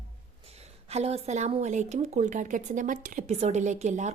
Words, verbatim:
Hello അസ്സലാമു അലൈക്കും. Cool guard കട്ട്സിൻ്റെ മറ്റൊരു എപ്പിസോഡിലേക്ക് എല്ലാവർക്കും